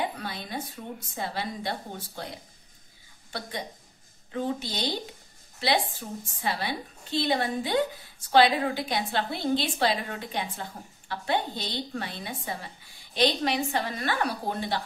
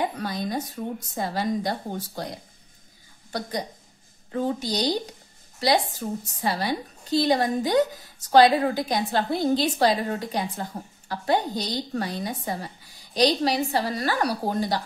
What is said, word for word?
minus root seven the whole square. root eight plus root seven. கீழ வந்து square root cancel ஆகும். இங்கே square root cancel ஆகும். அப்ப eight minus seven. eight minus seven னா நமக்கு one தான்.